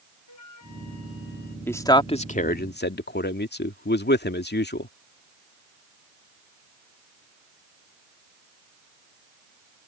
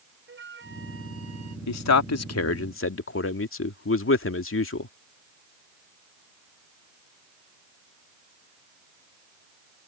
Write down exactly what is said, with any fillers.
He stopped his carriage and said to Koremitz, who was with him as usual,